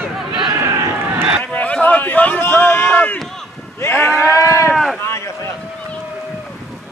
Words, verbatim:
Yeah!